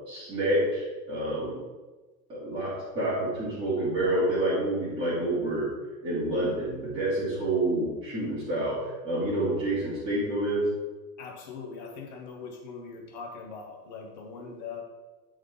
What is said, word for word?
Snatch, um, Lock, Stock, and Two Smoking Barrels. They're like movies like over in London, but that's his whole shooting style. Um, you know who Jason Statham is? Absolutely, I think I know which movie you're talking about, like, the one that